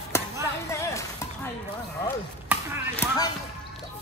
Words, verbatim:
Hay nè. Hay quá. Ừ. Hay quá. Hay.